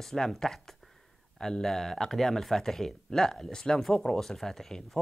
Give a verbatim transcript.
الإسلام تحت أقدام الفاتحين، لا، الإسلام فوق رؤوس الفاتحين.